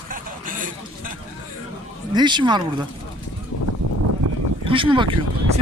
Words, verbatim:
Ne işin var burada? Kuş mu bakıyor?